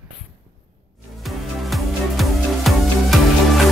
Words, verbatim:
(no speech)